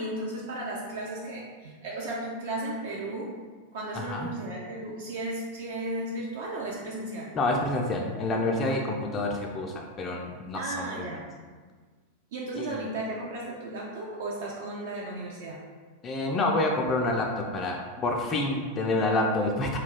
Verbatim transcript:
y entonces para las clases que, eh, o sea, tu clase en Perú, cuando es en la Ajá. Universidad de Perú, ¿sí es, sí es virtual o es presencial? No, es presencial. En la universidad hay computadores que puedo usar, pero no Ah, ya. siempre. Y entonces ahorita ya compraste tu laptop o estás con la de la universidad? Eh, no, voy a comprar una laptop para por fin tener una laptop después de